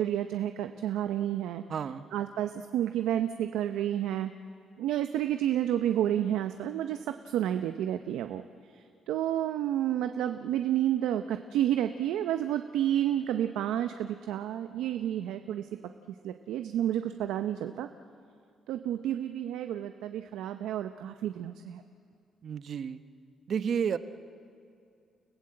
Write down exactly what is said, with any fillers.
बढ़िया चह क चाह रही हैं, हाँ। आस-पास स्कूल की वैन्स निकल रही हैं, या इस तरह की चीज़ें जो भी हो रही हैं आस-पास, मुझे सब सुनाई देती रहती हैं वो। तो उम, मतलब मेरी नींद कच्ची ही रहती है, बस वो तीन कभी पाँच कभी चार ये ही है, थोड़ी-सी पक्की-सी लगती है, जिसमें मुझे कुछ पता नहीं चलता। तो टूटी हुई भी है, गुणवत्ता भी खराब है और काफ़ी दिनों से है। जी। देखिए